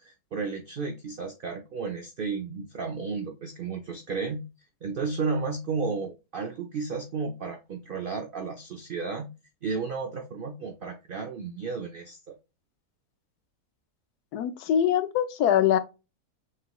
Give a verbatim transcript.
por el hecho de quizás caer como en este inframundo, pues que muchos creen. Entonces suena más como algo quizás como para controlar a la sociedad y de una u otra forma como para crear un miedo en esta. Mm, Sí, antes se habla